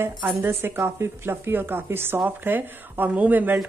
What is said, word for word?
अंदर से काफी फ्लफी और काफी सॉफ्ट है और मुंह में मेल्ट